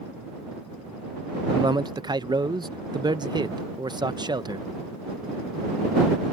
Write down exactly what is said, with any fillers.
The moment the kite rose, the birds hid or sought shelter.